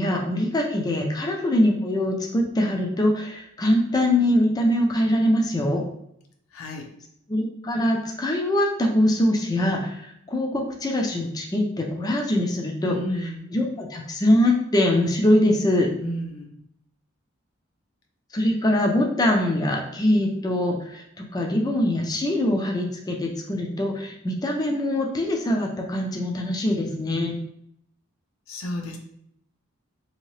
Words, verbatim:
や折り紙でカラフルに模様を作って貼ると簡単に見た目を変えられますよ。それから使い終わった包装紙や広告チラシをちぎってコラージュにすると色がたくさんあって面白いです。それからボタンや毛糸とかリボンやシールを貼り付けて作ると見た目も手で触った感じも楽しいですね。